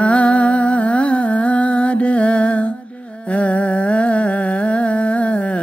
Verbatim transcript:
ada